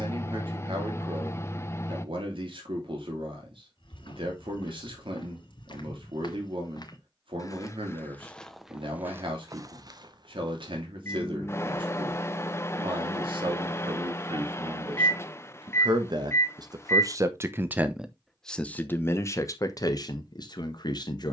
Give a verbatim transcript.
sending her to Howard Grove, that one of these scruples arise. Therefore, Missus Clinton, a most worthy woman, formerly her nurse, and now my housekeeper, shall attend her thither in this group. Mind is seldom totally free from ambition. To curb that is the first step to contentment, since to diminish expectation is to increase enjoyment.